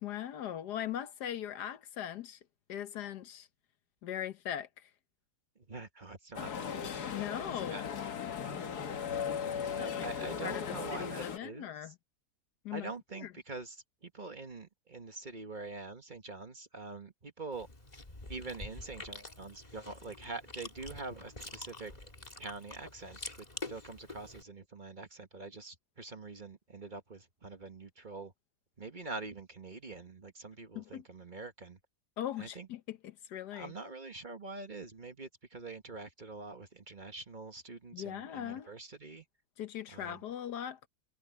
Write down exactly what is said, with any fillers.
Wow. Well, I must say your accent isn't very thick. Yeah, no, it's not. It's not. No. I, I Part of don't the know why city that living or is. I hmm don't think because people in in the city where I am, Saint John's, um, people even in Saint John's don't like ha they do have a specific county accent, which still comes across as a Newfoundland accent, but I just for some reason ended up with kind of a neutral, maybe not even Canadian. Like some people think I'm American, Oh, and I think jeez, I'm really? not really sure why it is. Maybe it's because I interacted a lot with international students in, in Yeah. university. Did you Um, travel a lot?